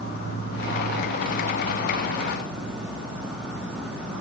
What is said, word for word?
(no speech)